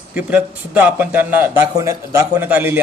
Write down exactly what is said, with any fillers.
ती प्रत सुद्धा आपण त्यांना दाखवण्यात दाखवण्यात आलेली आहे.